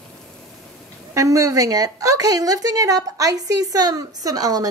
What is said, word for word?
I'm moving it. Okay, lifting it up, I see some, some elements.